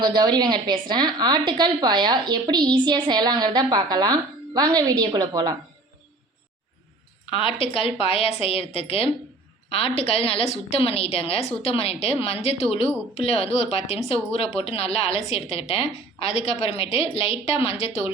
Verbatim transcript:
கௌரி வெங்கட் பேசுகிறேன். ஆட்டுக்கால் பாயா எப்படி ஈஸியாக செய்யலாங்கிறத பார்க்கலாம். வாங்க வீடியோக்குள்ளே போகலாம். ஆட்டுக்கால் பாயா செய்கிறதுக்கு ஆட்டுக்கால் நல்லா சுத்தம் பண்ணிட்டேங்க. சுத்தம் பண்ணிவிட்டு மஞ்சத்தூள் உப்பில் வந்து ஒரு பத்து நிமிஷம் ஊற போட்டு நல்லா அலசி எடுத்துக்கிட்டேன். அதுக்கப்புறமேட்டு லைட்டாக மஞ்சத்தூள்